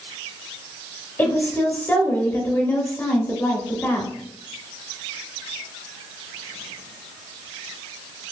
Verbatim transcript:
It was still so early that there were no signs of life without.